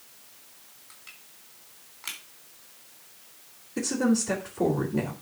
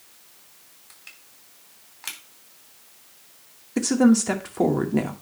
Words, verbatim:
Six of them stepped forward now.